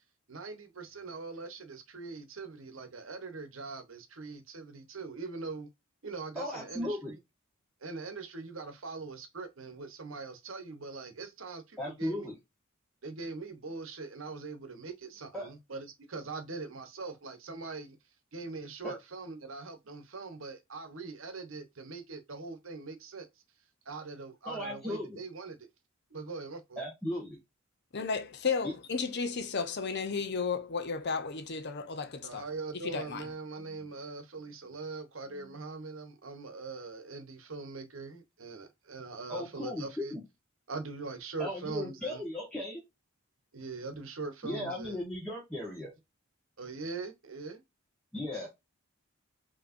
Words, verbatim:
ninety percent of all that shit is creativity. Like an editor job is creativity too. Even though, you know, I guess oh, in the industry, in the industry, you got to follow a script and what somebody else tell you. But like, it's times people absolutely. gave me, they gave me bullshit and I was able to make it something. Uh, but it's because I did it myself. Like somebody gave me a short film that I helped them film, but I re-edited it to make it the whole thing make sense out of the, out oh, of the way that they wanted it. But go ahead, my fault. Absolutely. No, no, Phil, introduce yourself so we know who you're, what you're about, what you do, all that good stuff, if doing, you don't mind. Man? My name is uh, Philly Salab, Quadir Muhammad. I'm I'm an uh, indie filmmaker in, in uh, oh, Philadelphia. Cool. I do like short oh, films. You're in Philly, okay. Yeah, I do short films. Yeah, I'm in the New York area. Oh, yeah? Yeah? Yeah.